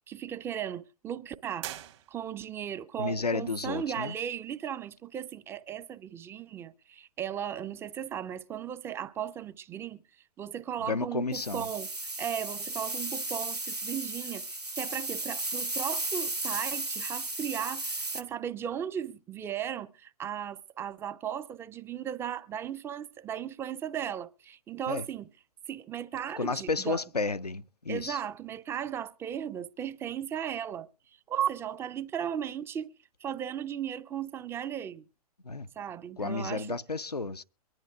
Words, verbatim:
que fica querendo lucrar com o dinheiro, com, Miséria com dos sangue outros, né? alheio, literalmente. Porque, assim, é- essa Virgínia, ela, eu não sei se você sabe, mas quando você aposta no Tigrinho, você Ganha coloca uma um comissão. cupom, é, você coloca um cupom escrito Virgínia, que é pra quê? Para o próprio site rastrear, para saber de onde vieram as, as apostas advindas da, da influência, da influência dela. Então, É, assim, se quando as metade pessoas da, perdem isso. exato, metade das perdas pertence a ela. Ou seja, ela está literalmente fazendo dinheiro com sangue alheio, É, sabe? com a Então eu miséria acho, das pessoas.